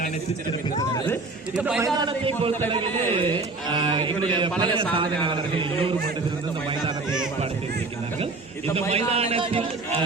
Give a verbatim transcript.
இந்த மைதானத்தை பொறுத்தளவிலே என்னுடைய பழைய சாதனையாளர்கள் எல்லோரும் இந்த மைதானத்தை ஏற்பாடு செய்திருக்கிறார்கள். இந்த மைதானத்தில்